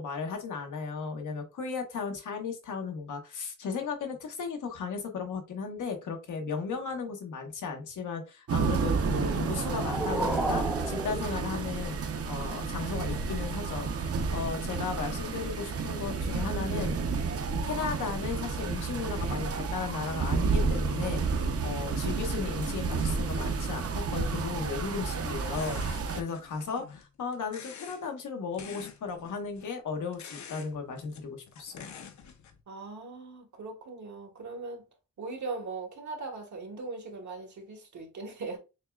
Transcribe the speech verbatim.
말을 하진 않아요. 왜냐면 코리아타운, 차이니스타운은 뭔가 제 생각에는 특색이 더 강해서 그런 것 같긴 한데 그렇게 명명하는 곳은 많지 않지만 아무래도 그 인구수가 많다 보니까 집단 생활을 하는 어, 장소가 있기는 하죠. 어, 제가 말씀드리고 싶은 것 중에 하나는 캐나다는 사실 음식 문화가 많이 발달한 나라가 아니기 때문에 어, 즐길 수 있는 음식의 가짓수가 많지 않고 거의 대부분 외국 음식이에요. 그래서 가서 어, 나는 좀 캐나다 음식을 먹어보고 싶어라고 하는 게 어려울 수 있다는 걸 말씀드리고 싶었어요. 아, 그렇군요. 그러면 오히려 뭐 캐나다 가서 인도 음식을 많이 즐길 수도 있겠네요.